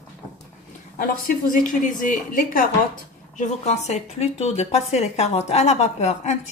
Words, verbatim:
Alors si vous utilisez les carottes, je vous conseille plutôt de passer les carottes à la vapeur un petit